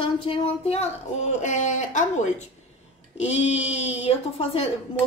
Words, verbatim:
Ontem, ontem à noite. E eu tô fazendo,